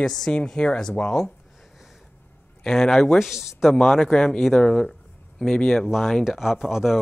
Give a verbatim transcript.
A seam here as well, and I wish the monogram either maybe it lined up, although